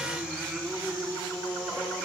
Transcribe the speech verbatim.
(no speech)